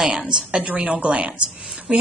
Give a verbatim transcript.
glands, adrenal glands.